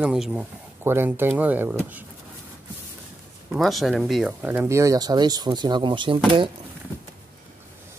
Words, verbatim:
Lo mismo, cuarenta y nueve euros. Más el envío. El envío, ya sabéis, funciona como siempre.